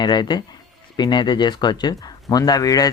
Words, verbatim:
మీరైతే స్పిన్ అయితే చేసుకోవచ్చు. ముందు ఆ వీడియో